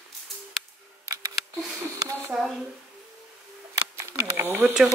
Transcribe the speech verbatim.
Massagem. Eu vou te